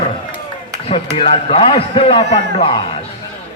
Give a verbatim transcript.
sembilan belas delapan belas.